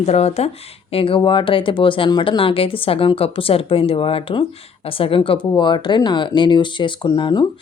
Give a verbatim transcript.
తర్వాత ఇంకా వాటర్ అయితే పోసాను అనమాట. నాకైతే సగం కప్పు సరిపోయింది వాటర్. ఆ సగం కప్పు వాటరే నా నేను యూస్ చేసుకున్నాను.